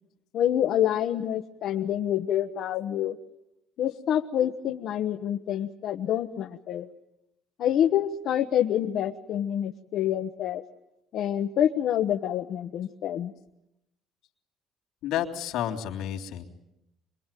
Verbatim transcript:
When you align your spending with your value, you stop wasting money on things that don't matter. I even started investing in experiences and personal development instead. That sounds amazing.